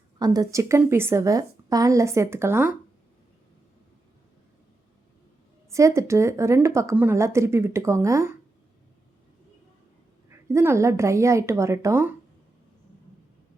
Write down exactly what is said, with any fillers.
அந்த சிக்கன் பீஸை பேனில் சேர்த்துக்கலாம். சேர்த்துட்டு ரெண்டு பக்கமும் நல்லா திருப்பி விட்டுக்கோங்க. இது நல்லா ட்ரை ஆகிட்டு வரட்டும்.